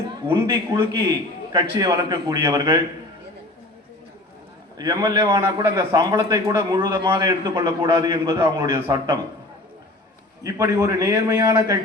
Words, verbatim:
உண்டி குலுக்கி கட்சியை வளர்க்கக்கூடியவர்கள். எம்எல்ஏவானா கூட அந்த சம்பளத்தை கூட முழுவதுமாக எடுத்துக்கொள்ளக்கூடாது என்பது அவங்களுடைய சட்டம். இப்படி ஒரு நேர்மையான கட்சி